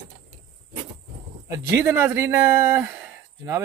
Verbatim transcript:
जी नाज़रीन जनाब